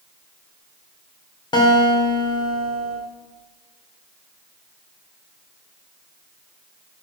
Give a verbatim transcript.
(no speech)